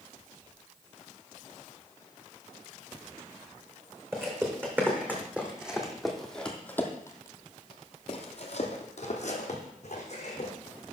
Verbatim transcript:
(no speech)